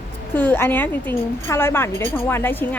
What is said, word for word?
คืออันนี้จริงๆห้าร้อยบาทอยู่ได้ทั้งวันได้ชิ้นงาน